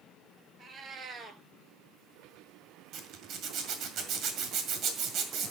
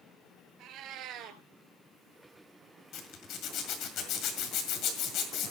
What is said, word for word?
(no speech)